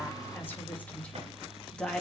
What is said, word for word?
as to which detail.